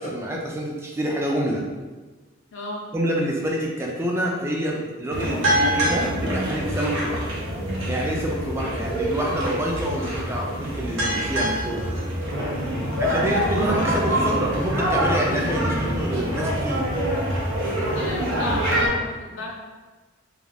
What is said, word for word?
معاك اصل انت بتشتري حاجه جمله. اه جمله بالنسبه لي دي الكرتونه هي الراجل اللي بيعمل ده بيعمل بثمن الواحده. يعني لسه مكتوب يعني الواحده لو بايظه ومش بتاع ممكن اللي فيها مكتوب عشان هي تكون انا مكسب وخساره ممكن تعملي اعلانات للناس كتير.